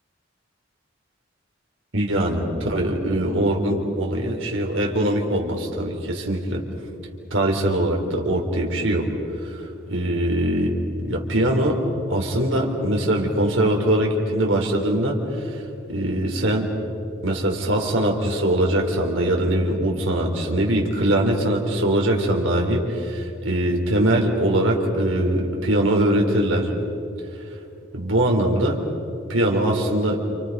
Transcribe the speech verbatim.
Yani tabii e, Org'un olayı şey ergonomik olması tabii kesinlikle. Tarihsel olarak da Org diye bir şey yok. Ee, ya piyano aslında mesela bir konservatuvara gittiğinde başladığında e, sen mesela saz sanatçısı olacaksan da ya da ne bileyim ud sanatçısı ne bileyim klarnet sanatçısı olacaksan dahi e, temel olarak e, piyano öğretirler. Bu anlamda piyano aslında